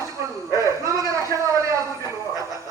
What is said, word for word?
ನಮಗೆ ರಕ್ಷಣೆ